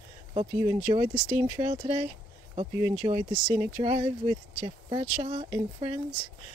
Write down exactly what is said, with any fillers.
Hope you enjoyed the steam trail today. Hope you enjoyed the scenic drive with Jeff Bradshaw and friends.